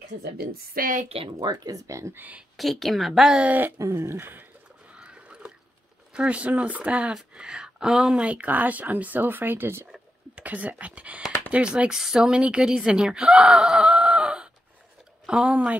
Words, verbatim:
because I've been sick and work has been kicking my butt and personal stuff. Oh my gosh, I'm so afraid to, because there's like so many goodies in here. Oh my